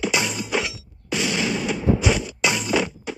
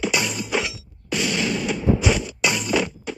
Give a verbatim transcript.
(no speech)